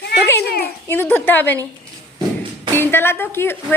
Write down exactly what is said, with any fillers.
তোকে কিন্তু ধরতে হবে নি তিনতলা তো কি